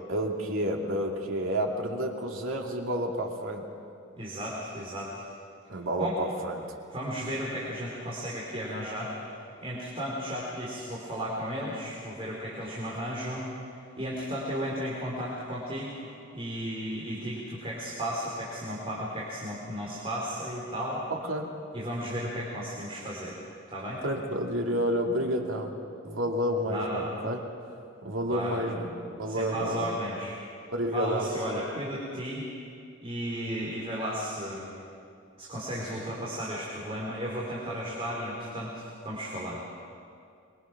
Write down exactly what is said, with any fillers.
É o que é, é o que é. É aprender com os erros e bola para a frente. Exato, exato. Bola Bom, para a frente. Vamos ver o que é que a gente consegue aqui arranjar. Entretanto, já te disse, vou falar com eles, vou ver o que é que eles me arranjam. E entretanto eu entro em contato contigo e, e digo-te o que é que se passa, o que é que se não, o que é que se não, não se passa e tal. Ok. E vamos ver o que é que conseguimos fazer, está bem? Tranquilo, Yuri, olha, obrigadão. Valeu mesmo, ok? Valeu claro. mesmo. Valeu. Sempre às ordens. Obrigado. Fala-se, olha, cuida de ti e, e vê lá se, se consegues ultrapassar este problema. Eu vou tentar ajudar e entretanto vamos falar.